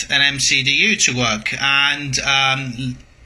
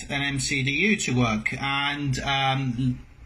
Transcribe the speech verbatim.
an M C D U to work, and um,